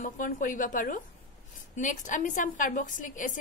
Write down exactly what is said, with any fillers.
নামকৰণ কৰিব পাৰো। নেক্সট আমি চাম কাৰ্বক্সিলিক এসিড